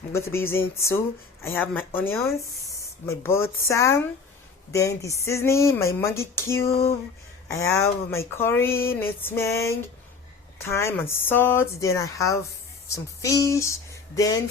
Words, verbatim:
I'm going to be using two. I have my onions, my butter, then the seasoning, my Maggi cube. I have my curry, nutmeg, thyme and salt. Then I have some fish, then